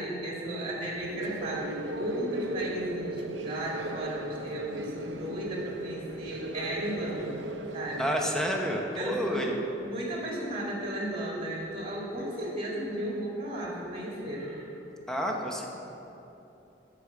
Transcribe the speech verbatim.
Isso até bem engraçado. Outros países lá de fora que eu eu eu sou doida pra conhecer é a Irlanda, sabe. Ah, sério? Eu sou Oi. muito apaixonada pela Irlanda, então com certeza um dia eu vou pra lá pra conhecer. Ah, com cer